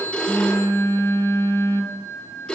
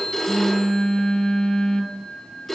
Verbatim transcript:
(no speech)